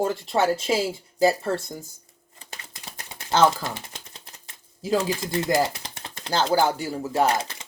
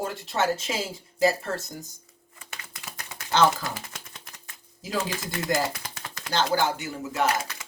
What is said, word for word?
order to try to change that person's outcome. You don't get to do that, not without dealing with God.